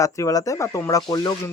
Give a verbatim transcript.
রাত্রিবেলাতে বা তোমরা করলেও কিন্তু